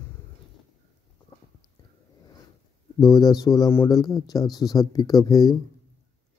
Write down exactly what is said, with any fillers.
दो हज़ार सोलह मॉडल का चार सौ सात पिकअप है ये।